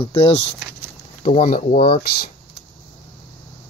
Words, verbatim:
There's the one that works.